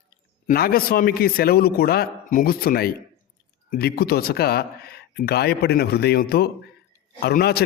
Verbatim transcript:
నాగస్వామికి సెలవులు కూడా ముగుస్తున్నాయి. దిక్కుతోచక గాయపడిన హృదయంతో అరుణాచల్